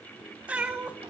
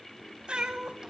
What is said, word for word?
(no speech)